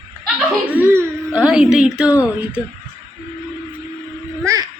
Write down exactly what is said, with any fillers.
Oh, itu itu itu.